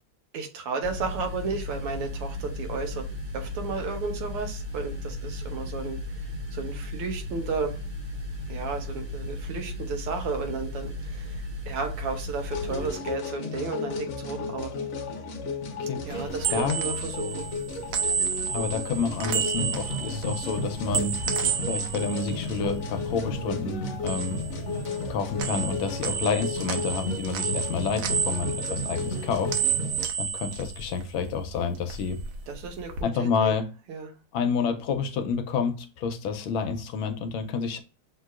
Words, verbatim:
Ich traue der Sache aber nicht, weil meine Tochter, die äußert öfter mal irgend so was und das ist immer so 'n so 'n flüchtender ja, so 'n so 'ne flüchtende Sache und dann dann, ja, kaufst du da für teures Geld so 'n Ding und dann liegt's rum, aber Okay. ja, das Ja, könnten wir versuchen. aber da könnte man ansetzen. Oft ist es auch so, dass man vielleicht bei der Musikschule 'n paar Probestunden, ähm, kaufen kann und dass sie auch Leihinstrumente haben, die man sich erst mal leiht, bevor man etwas Eigenes kauft. Dann könnte das Geschenk vielleicht auch sein, dass sie Das ist 'ne gute einfach Idee, mal ja. einen Monat Probestunden bekommt plus das Leihinstrument und dann können sich